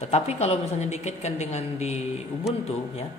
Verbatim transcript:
Tetapi kalau misalnya dikaitkan dengan di Ubuntu ya,